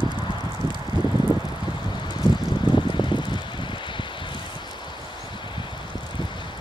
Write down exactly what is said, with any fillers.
(no speech)